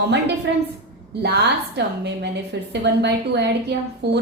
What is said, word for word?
common difference, last term में मैंने फिर से वन बाई टू ऐड किया, फोर